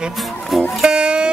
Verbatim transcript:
(no speech)